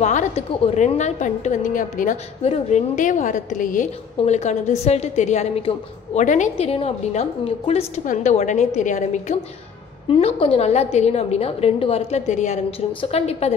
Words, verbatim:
வாரத்துக்கு ஒரு ரெண்டு நாள் பண்ணிட்டு வந்தீங்க அப்படின்னா வெறும் ரெண்டே வாரத்திலேயே உங்களுக்கான ரிசல்ட்டு தெரிய ஆரம்பிக்கும். உடனே தெரியணும் அப்படின்னா நீங்கள் குளிச்சுட்டு வந்த உடனே தெரிய ஆரம்பிக்கும். இன்னும் கொஞ்சம் நல்லா தெரியணும் அப்படின்னா ரெண்டு வாரத்தில் தெரிய ஆரம்பிச்சிடும். ஸோ கண்டிப்பாக